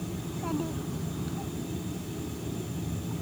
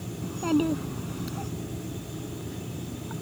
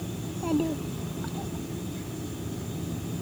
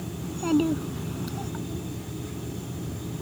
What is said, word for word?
Aduh.